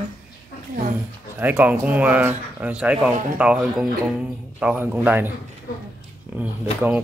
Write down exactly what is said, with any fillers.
Ừ. Sải con cũng uh, sải con cũng to hơn con con to hơn con đây này. Ừ. Được con